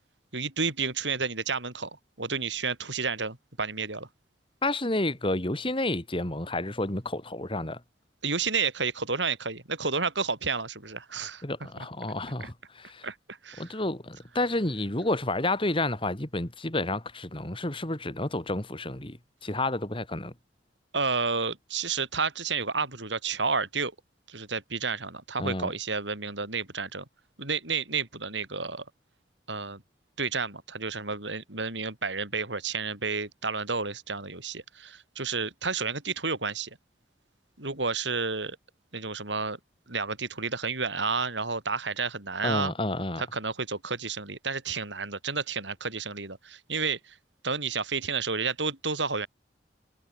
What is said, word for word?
有一堆兵出现在你的家门口，我对你宣突袭战争，把你灭掉了。它是那个游戏内结盟，还是说你们口头上的？游戏内也可以，口头上也可以，那口头上更好骗了，是不是？这个哦，我就，但是你如果是玩家对战的话，基本基本上只能是是不是只能走征服胜利，其他的都不太可能。呃，其实他之前有个 U P 主叫乔尔丢，就是在 B 站上的，他会搞一些文明的内部战争，内内内部的那个呃对战嘛，他就是什么文文明百人杯或者千人杯大乱斗类似这样的游戏，就是它首先跟地图有关系，如果是那种什么两个地图离得很远啊，然后打海战很难啊，嗯嗯嗯，他可能会走科技胜利，但是挺难的，真的挺难科技胜利的，因为等你想飞天的时候，人家都都造好远。